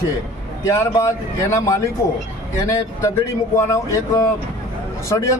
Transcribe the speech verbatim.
છે ત્યારબાદ એના માલિકો એને તગડી મૂકવાનો એક ષડયંત્ર